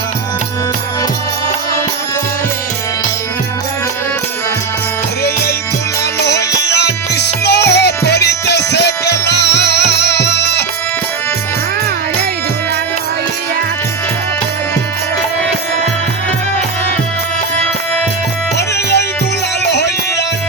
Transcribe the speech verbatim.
(no speech)